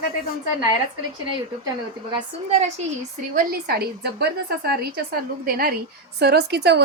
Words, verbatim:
ते तुमचं नायराज कलेक्शन या यूट्यूब चॅनलवरती बघा सुंदर अशी ही श्रीवल्ली साडी, जबरदस्त असा रिच असा लुक देणारी सरोस्कीचं